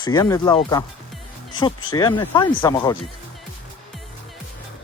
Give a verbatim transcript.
Przyjemny dla oka. Przód przyjemny, fajny samochodzik.